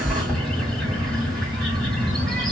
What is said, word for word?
(no speech)